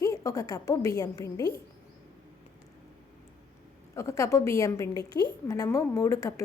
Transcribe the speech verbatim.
ఒక కప్పు బియ్యం పిండి, ఒక కప్పు బియ్యం పిండికి మనము మూడు కప్పుల